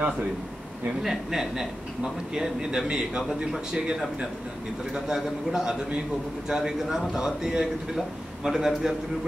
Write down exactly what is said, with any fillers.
නෑ නෑ නෑ මම කියන්නේ දැන් මේ ඒකපතිපක්ෂය ගැන අපි නිතර කතා කරනකොට අද මේක උපචාරය කරාම තවත් ඒ අයකට මට වැරදි අර්ථ